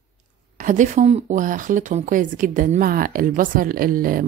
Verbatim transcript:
هضيفهم وهخلطهم كويس جدا مع البصل